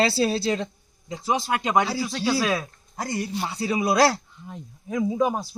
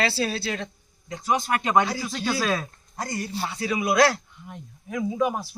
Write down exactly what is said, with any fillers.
এসে এই যে দেখছো সাইটটা বাইরে তো চাইতেছে আরে এই মাছ এরম লরে হাই এর মুডা মাছ